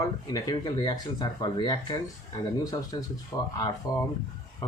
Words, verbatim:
In a chemical reactions are called reactants, and the new substances which are formed